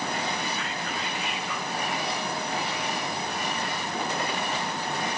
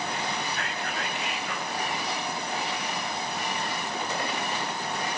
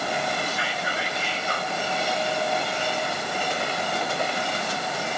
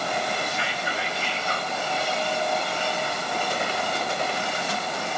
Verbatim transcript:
Centro de Chico.